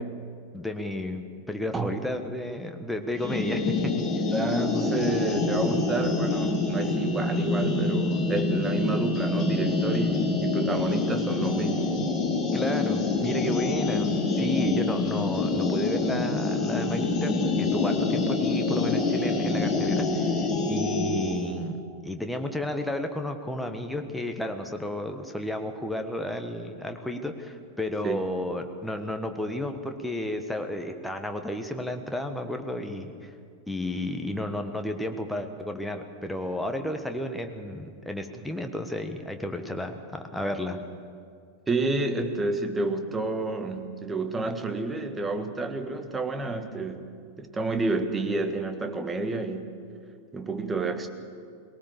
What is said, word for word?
de mi película favorita de, de, de comedia. Ya, entonces te va a gustar, bueno, no es igual, igual, pero es la misma dupla, ¿no? Director y, y protagonista son los mismos. Claro, mira qué buena. Sí, yo no, no, no pude ver la, la de Minecraft porque tuvo harto tiempo aquí, por lo menos en Chile, en, en la cartelera. Y, y tenía muchas ganas de ir a verla con unos, con unos amigos que, claro, nosotros solíamos jugar al, al jueguito, Sí. pero no, no, no podíamos porque se- eh, estaban agotadísimas las entradas, me acuerdo, y, y, y no, no, no dio tiempo para coordinar. Pero ahora creo que salió en, en, en stream, entonces hay, hay que aprovechar a, a a verla. Sí, este, si te gustó, si te gustó Nacho Libre, te va a gustar, yo creo, está buena, este, está muy divertida, tiene harta comedia y, y un poquito de acción.